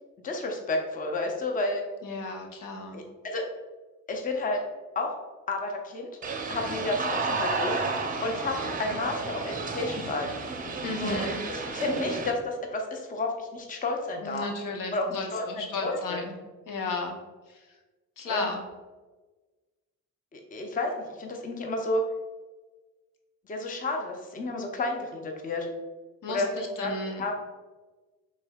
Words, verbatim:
disrespectful, weißt du? Weil i also, ich bin halt auch Arbeiterkind, habe Migration überlebt und ich habe ein Master of Education behalten. So, Mhm. ich finde nicht, dass das etwas ist, worauf ich nicht stolz sein darf Natürlich, oder auch nicht sollst du stolz auch sein stolz sollte. sein. Ja, Und klar. i ich weiß nicht, ich finde das irgendwie immer so ja, so schade, dass es irgendwie immer so kleingeredet wird oder Muss dass dich gesagt wird: dann „Ja“